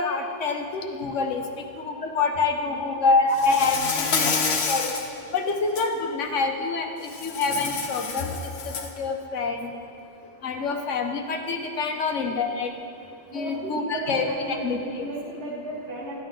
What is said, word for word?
uh, tell to Google, speak to Google what I do. Google, I have this. But this is not good. Now, have you if you have any problem to discuss with your friend and your family, but they depend on internet. Google gave me any tips.